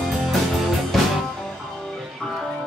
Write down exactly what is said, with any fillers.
(no speech)